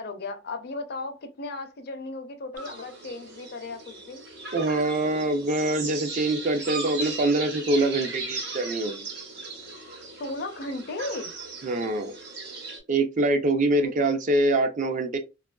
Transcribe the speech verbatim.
हो गया। अब ये बताओ कितने आवर्स की जर्नी होगी टोटल अगर चेंज भी करे या कुछ भी? अगर जैसे चेंज करते हैं तो अपने पंद्रह से सोलह घंटे की जर्नी होगी। सोलह घंटे? हाँ, एक फ्लाइट होगी मेरे ख्याल से आठ नौ घंटे